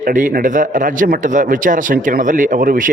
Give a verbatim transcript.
ಅಡಿ ನಡೆದ ರಾಜ್ಯ ಮಟ್ಟದ ವಿಚಾರ ಸಂಕಿರಣದಲ್ಲಿ ಅವರು ವಿಶೇಷ